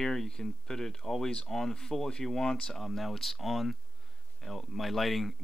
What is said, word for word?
here. You can put it always on full if you want. Um, now it's on. My lighting